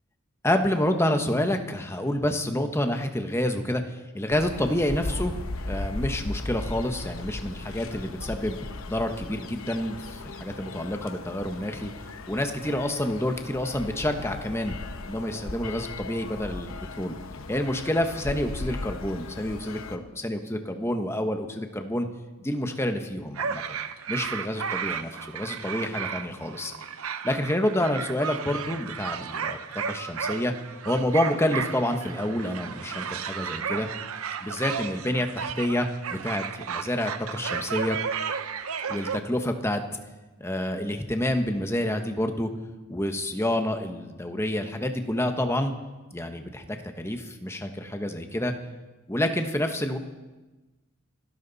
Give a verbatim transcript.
قبل ما أرُد على سؤالك هاقول بس نقطة ناحية الغاز وكده، الغاز الطبيعي نَفْسه آآ مش مشكلة خالص، يعني مش من الحاجات اللي بتسبب ضرر كبير جدًا في الحاجات المتعلقة بالتغيُّر المناخي، وناس كتيرة أصلًا ودول كتيرة أصلًا بتشجّع كمان إن هم يستخدموا الغاز الطبيعي بدل البترول، هي المشكلة في ثاني أكسيد الكربون، ثاني أكسيد الكر ثاني أكسيد الكربون وأول أكسيد الكربون، دي المشكلة اللي فيهم عامةً، مش في الغاز الطبيعي نَفْسه، الغاز الطبيعي حاجة تانية خالص. لكن خلّيني أرُد على سؤالك برضه بتاع ال الطاقة الشمسية، هو الموضوع مُكلِّف طبعًا في الأول، أنا مش هانكر حاجة زي كده، بالذات إن البنية التحتية بتاعة مزارع الطاقة الشمسية والتكلفة بتاعة آآ الاهتمام بالمزارع دي برضه والصيانة الدورية، الحاجات دي كلّها طبعًا يعني بتحتاج تكاليف، مش هانكر حاجة زي كده، ولكن في نفس الو